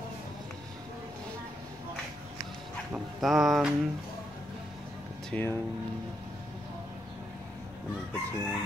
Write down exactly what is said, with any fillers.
Mantan, kecil, kecil.